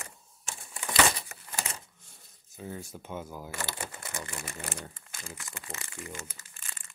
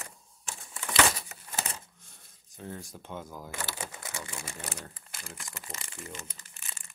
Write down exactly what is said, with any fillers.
So here's the puzzle. I gotta put the puzzle together, but it's the whole field.